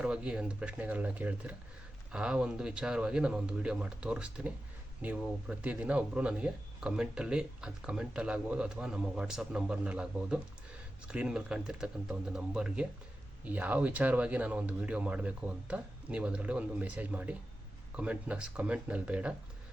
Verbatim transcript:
ವಿಚಾರವಾಗಿ ಒಂದು ಪ್ರಶ್ನೆಗಳನ್ನ ಕೇಳ್ತೀರ, ಆ ಒಂದು ವಿಚಾರವಾಗಿ ನಾನು ಒಂದು ವಿಡಿಯೋ ಮಾಡಿ ತೋರಿಸ್ತೀನಿ. ನೀವು ಪ್ರತಿದಿನ ಒಬ್ಬರು ನನಗೆ ಕಮೆಂಟಲ್ಲಿ, ಅದು ಕಮೆಂಟಲ್ಲಿ ಆಗ್ಬೋದು ಅಥವಾ ನಮ್ಮ ವಾಟ್ಸಪ್ ನಂಬರ್ನಲ್ಲಿ ಆಗ್ಬೋದು, ಸ್ಕ್ರೀನ್ ಮೇಲೆ ಕಾಣ್ತಿರ್ತಕ್ಕಂಥ ಒಂದು ನಂಬರ್ಗೆ ಯಾವ ವಿಚಾರವಾಗಿ ನಾನು ಒಂದು ವಿಡಿಯೋ ಮಾಡಬೇಕು ಅಂತ ನೀವು ಅದರಲ್ಲಿ ಒಂದು ಮೆಸೇಜ್ ಮಾಡಿ. ಕಮೆಂಟ್ನ ಕಮೆಂಟ್ನಲ್ಲಿ ಬೇಡ,